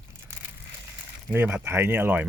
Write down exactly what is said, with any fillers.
นี่ผัดไทยนี่อร่อย